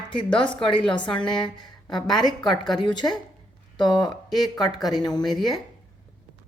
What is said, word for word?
આઠથી દસ કળી લસણને બારીક કટ કર્યું છે તો એ કટ કરીને ઉમેરીએ.